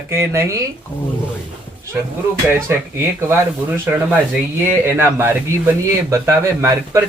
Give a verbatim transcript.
કે નહીં કોઈ. સદગુરુ કહે છે કે એક વાર ગુરુ શરણમાં જઈએ, એના માર્ગી બનીએ, બતાવે માર્ગ પર